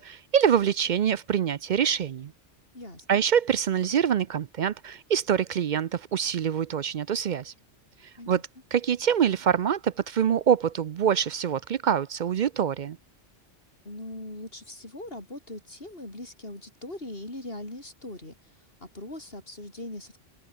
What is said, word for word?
или вовлечение в принятие решений. А Ясно. еще персонализированный контент, истории клиентов усиливают очень эту связь. Вот Мгм. какие темы или форматы по твоему опыту больше всего откликаются аудитории? Ну, лучше всего работают темы, близкие аудитории или реальные истории, опросы, обсуждения с